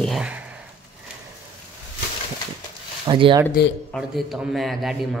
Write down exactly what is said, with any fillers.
है हजे अर्धे अर्धे तो अमे गाड़ी में